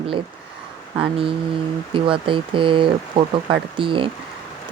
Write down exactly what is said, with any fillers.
आणि पिऊ आता इथे फोटो काढतीये.